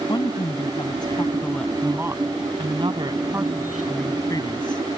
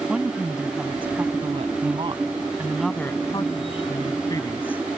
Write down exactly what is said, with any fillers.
One kingdom had its capital at Moloch and another at Carthage in Euphrates.